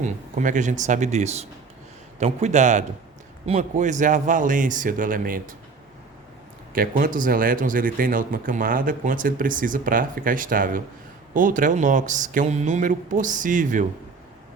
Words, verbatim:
Como é que a gente sabe disso? Então, cuidado. Uma coisa é a valência do elemento, que é quantos elétrons ele tem na última camada, quantos ele precisa para ficar estável. Outra é o N O X, que é um número possível